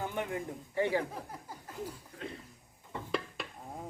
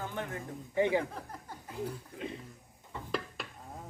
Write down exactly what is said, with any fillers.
அம்மா வேண்டும் கை காட்டு